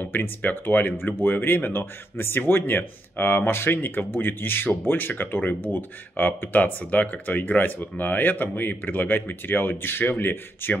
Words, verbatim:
в принципе актуален в любое время, но на сегодня а, мошенников будет еще больше, которые будут а, пытаться, да, как-то играть вот на этом и предлагать материалы дешевле, чем